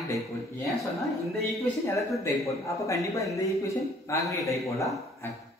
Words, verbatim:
Dipole. ஏன் சொன்னா இந்த ஈக்குவேஷன் எலக்ட்ரிக் டைபோல், அப்ப கண்டிப்பா இந்த ஈக்குவேஷன் மேக்னெட்டிக் டைபோலா ஆக்ட்